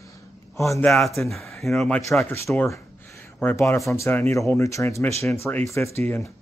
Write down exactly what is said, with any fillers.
on that. And, you know, my tractor store where I bought it from said I need a whole new transmission for eight fifty, and